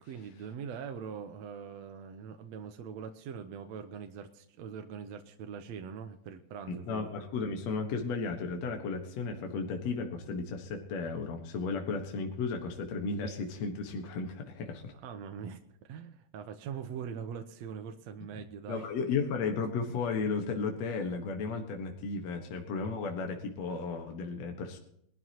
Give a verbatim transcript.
Quindi duemila euro, eh, abbiamo solo colazione, dobbiamo poi organizzarci, organizzarci per la cena, no? E per il pranzo. No, ma scusa, mi sono anche sbagliato. In realtà la colazione è facoltativa e costa diciassette euro. Se vuoi la colazione inclusa costa tremilaseicentocinquanta euro. Ah, mamma mia. Ah, facciamo fuori la colazione, forse è meglio, No, dai. ma io, io farei proprio fuori l'hotel, l'hotel, guardiamo alternative, cioè proviamo a guardare tipo delle persone